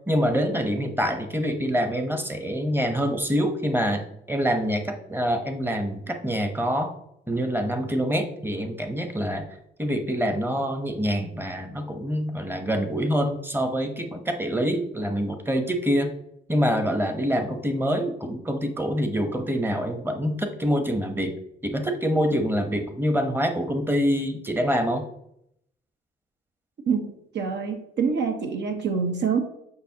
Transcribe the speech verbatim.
Nhưng mà đến thời điểm hiện tại thì cái việc đi làm em nó sẽ nhàn hơn một xíu, khi mà em làm nhà cách ờ, em làm cách nhà có hình như là năm ki lô mét, thì em cảm giác là cái việc đi làm nó nhẹ nhàng và nó cũng, gọi là, gần gũi hơn so với cái khoảng cách địa lý là mười một cây trước kia. Nhưng mà, gọi là, đi làm công ty mới, cũng công ty cũ thì dù công ty nào em vẫn thích cái môi trường làm việc. Chị có thích cái môi trường làm việc cũng như văn hóa của công ty chị đang làm không? Ừm, trời ơi, tính ra chị ra trường sớm.